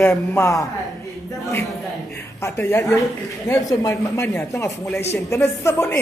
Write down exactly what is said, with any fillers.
Ma, ata ya ya, na so mania tanga fungula shen, tena sabone.